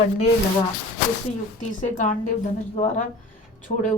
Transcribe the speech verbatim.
करने लगा। उसी युक्ति से गांडीव धनुष द्वारा छोड़े